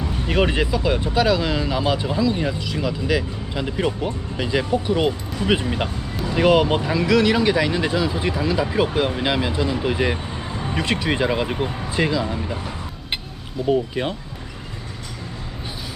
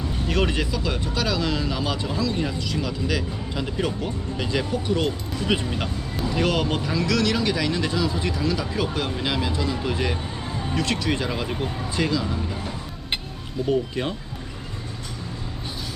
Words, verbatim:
이걸 이제 섞어요. 젓가락은 아마 저거 한국인한테 주신 것 같은데 저한테 필요 없고 이제 포크로 부벼줍니다. 이거 뭐 당근 이런 게 다 있는데 저는 솔직히 당근 다 필요 없고요. 왜냐하면 저는 또 이제 육식주의자라 가지고 제익은 안 합니다. 뭐 먹어볼게요.